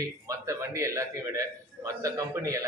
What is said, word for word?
மற்ற வண்டி எல்லாத்தையும் விட மற்ற கம்பெனி எல்லாத்தையும்